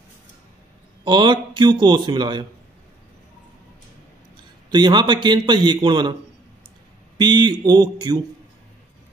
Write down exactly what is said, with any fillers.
और क्यू को उससे मिलाया तो यहां पर केंद्र पर ये कोण बना पी ओ क्यू।